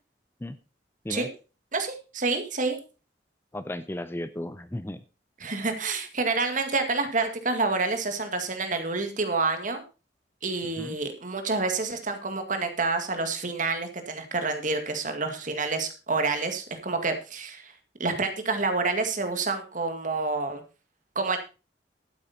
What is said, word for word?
¿Mm? Dime. Sí, no, sí, seguí, seguí. Oh, tranquila, sigue tú. Generalmente acá las prácticas laborales se hacen recién en el último año Ujú. y muchas veces están como conectadas a los finales que tenés que rendir, que son los finales orales. Es como que las prácticas laborales se usan como, como